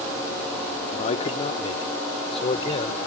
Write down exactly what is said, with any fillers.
but I could not make it. So again,